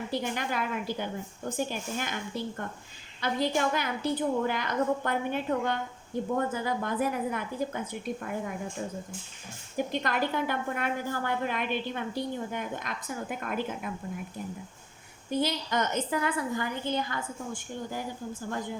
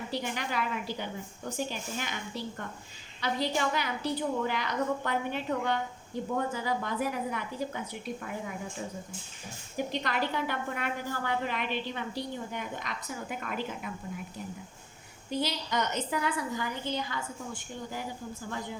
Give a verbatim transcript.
Empty करना है bread ventricle carbon, तो उसे कहते हैं एम्प्टिंग का। अब ये क्या होगा, एम्प्टी जो हो रहा है अगर वो परमानेंट होगा, ये बहुत ज़्यादा वाज़ेह नज़र आती है जब कंस्ट्रक्टिव पायलोकार्डिक होता है। जबकि कार्डिक टम्पोनाइड में तो हमारे पास रेडिएटिव एम्प्टी नहीं होता है, तो एब्सेंट होता है कार्डिक टम्पोनाइड के अंदर। तो ये इस तरह समझाने के लिए हाथ से तो मुश्किल होता है जब हम समझ रहे